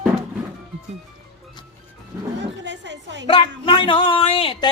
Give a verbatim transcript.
รักน้อยๆแต่